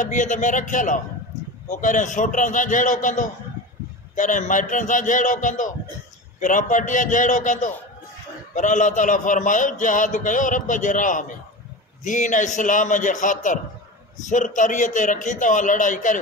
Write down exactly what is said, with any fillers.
बीह त में रखियल आहे पोइ कॾहिं सोटनि सां जहिड़ो कंदो कॾहिं माइटनि सां जहिड़ो कंदो प्रॉपर्टीअ जहिड़ो कंदो पर अल्लाह ताला फरमायो जिहाद कयो रब जे राह में दीन इस्लाम जे ख़ातिर सिर तरीअ ते रखी तव्हां लड़ाई करियो।